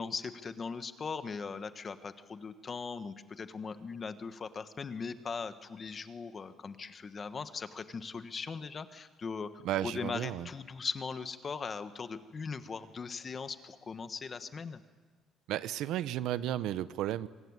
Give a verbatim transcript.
lancer peut-être dans le sport, mais heu, là tu as pas trop de temps, donc peut-être au moins une à deux fois par semaine, mais pas tous les jours, heu, comme tu faisais avant. Est-ce que ça pourrait être une solution déjà? De Bah, j'aimerais redémarrer bien, ouais. tout doucement le sport à hauteur de une voire deux séances pour commencer la semaine? Bah, c'est vrai que j'aimerais bien, mais le problème